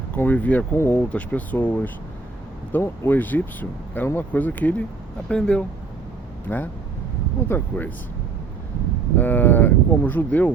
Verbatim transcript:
convivia com outras pessoas. Então o egípcio era uma coisa que ele aprendeu, né? Outra coisa, uh, como judeu,